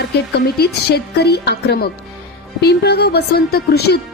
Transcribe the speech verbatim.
Market कमिटीत शेतकरी आक्रमक. पिंपळगाव बसवंत कृषी